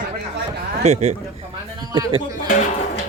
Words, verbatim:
ประมาณนั้น